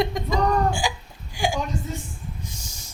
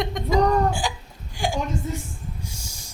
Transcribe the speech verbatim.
What? What is this?